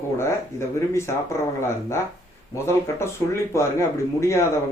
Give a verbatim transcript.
கூட இதை விரும்பி சாப்பிட்றவங்களா இருந்தா முதல் கட்டம் சொல்லி பாருங்க. அப்படி முடியாதவங்க